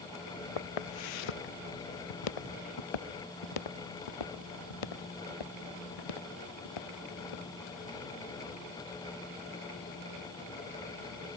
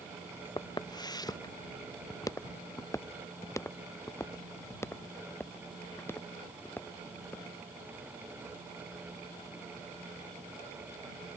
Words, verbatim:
(no speech)